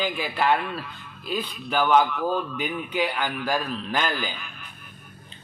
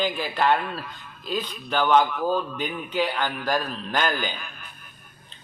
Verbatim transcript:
के कारण इस दवा को दिन के अंदर न लें।